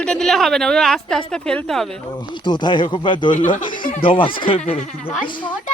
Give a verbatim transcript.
ফেলতে দিলে হবে না, ওই আস্তে আস্তে ফেলতে হবে। তো তাই ওকে ধরলো দমাস করে ফেলে।